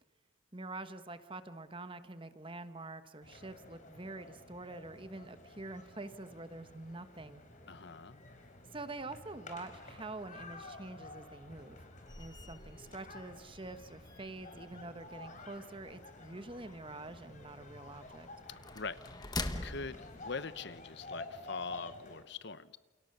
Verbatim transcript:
Mirages like Fata Morgana can make landmarks or ships look very distorted or even appear in places where there's nothing. Uh-huh. So they also watch how an image changes as they move. If something stretches, shifts, or fades even though they're getting closer, it's usually a mirage and not a real object. Right. Could weather changes like fog or storms